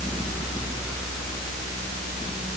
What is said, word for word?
(no speech)